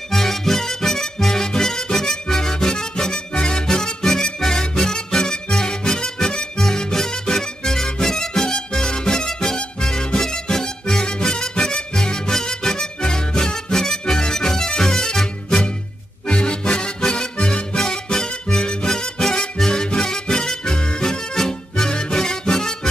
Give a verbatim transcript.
(no speech)